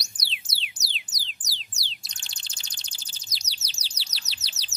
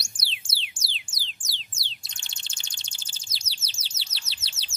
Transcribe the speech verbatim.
(no speech)